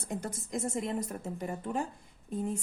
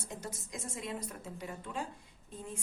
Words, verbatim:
Entonces esa sería nuestra temperatura inicial.